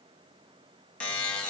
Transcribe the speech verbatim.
(no speech)